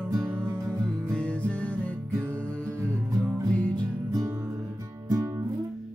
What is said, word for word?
Isn't it good, Norwegian wood?